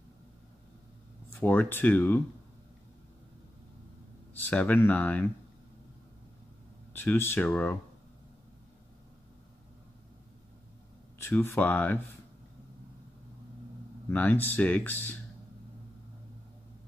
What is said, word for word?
four two seven nine two zero two five nine six